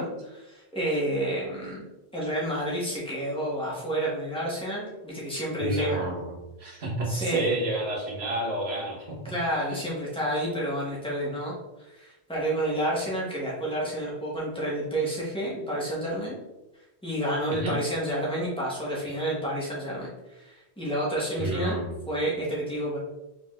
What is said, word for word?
Eh, el Real Madrid se quedó afuera con el Arsenal. Viste que siempre Sí, llega. seguro. Sí, Sí, llega a la final o gana. claro, siempre está ahí, pero bueno, esta vez no. Perdió con el Arsenal, que después el Arsenal jugó contra el P S G, Paris Saint-Germain, y ganó el Ujú. Paris Saint-Germain y pasó a la final del Paris Saint-Germain. Y la otra semifinal No. fue esta que te digo,